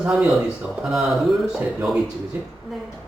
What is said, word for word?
삼이 어디 있어? 하나, 둘, 셋. 여기 있지, 그지? 네.